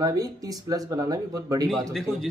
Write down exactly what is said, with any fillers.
भी तीस प्लस बनाना भी बहुत बड़ी बात होती है।